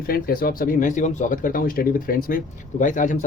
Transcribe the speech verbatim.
Friends, कैसे हो आप सभी। मैं शिवम स्वागत करता हूँ स्टडी विद फ्रेंड्स में। तो गाइस आज हम